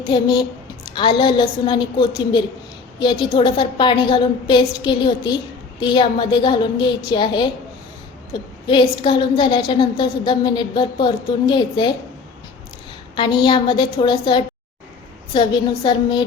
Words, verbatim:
इथे मी आलं, लसूण आणि कोथिंबीर याची थोडंफार पाणी घालून पेस्ट केली होती, ती यामध्ये घालून घ्यायची आहे. तर पेस्ट घालून झाल्याच्या नंतर सुद्धा मिनिटभर परतून घ्यायचे आणि यामध्ये थोडंसं चवीनुसार मीठ